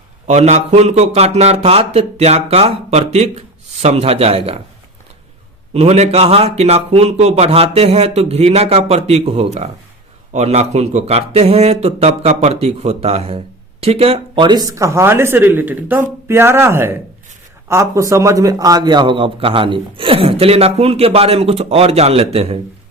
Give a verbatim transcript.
और नाखून को काटना अर्थात त्याग का प्रतीक समझा जाएगा। उन्होंने कहा कि नाखून को बढ़ाते हैं तो घृणा का प्रतीक होगा और नाखून को काटते हैं तो तप का प्रतीक होता है। ठीक है, और इस कहानी से रिलेटेड एकदम प्यारा है, आपको समझ में आ गया होगा अब कहानी। चलिए नाखून के बारे में कुछ और जान लेते हैं।